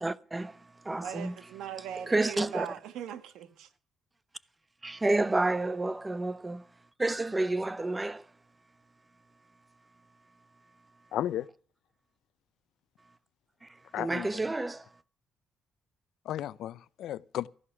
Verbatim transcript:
Okay, awesome. Christopher. Hey, Abaya, welcome, welcome. Christopher, you want the mic? I'm here. The mic is yours. Oh yeah, well, uh, good